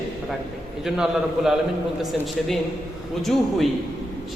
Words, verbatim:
রাখবে। এই জন্য আল্লাহ রাব্বুল আলামিন বলতেছেন সেদিন উজুহুই